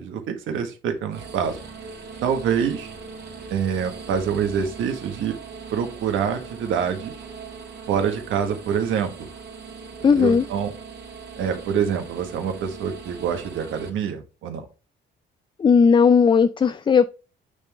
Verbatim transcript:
O que que seria esses pequenos passos? Talvez, eh, fazer o exercício de procurar atividades fora de casa, por exemplo, entendeu? Uhum. Então, eh, por exemplo, você é uma pessoa que gosta de academia ou não? Não muito, eu